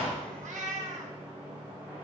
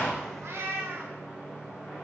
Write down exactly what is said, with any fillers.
(no speech)